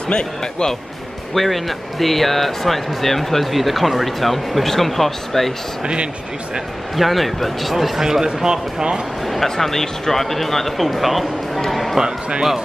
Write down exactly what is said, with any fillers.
It's me. Right, well, we're in the uh, Science Museum, for those of you that can't already tell. We've just gone past space. I didn't introduce it. Yeah, I know, but just... Oh, hang on, like... there's half a car. That's how they used to drive, they didn't like the full car. Right, I'm saying... Well,